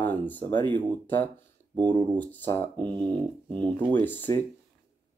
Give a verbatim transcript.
banza barihuta borurutsa umuntu wese